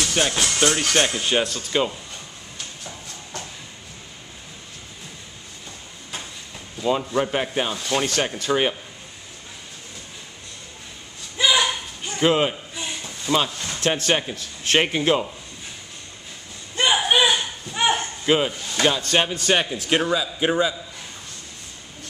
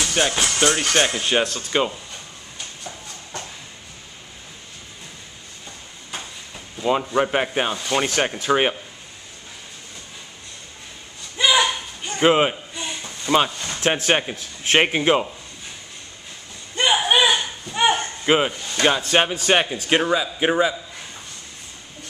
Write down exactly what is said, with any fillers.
Seconds, thirty seconds, Jess. Let's go. One, right back down. twenty seconds. Hurry up. Good. Come on. ten seconds. Shake and go. Good. You got seven seconds. Get a rep. Get a rep.